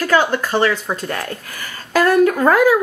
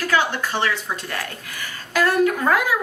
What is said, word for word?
pick out the colors for today. And right